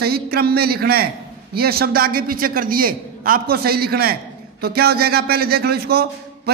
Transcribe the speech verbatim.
सही क्रम में लिखना है। ये शब्द आगे पीछे कर दिए, आपको सही लिखना है। तो क्या हो जाएगा, पहले देख लो इसको।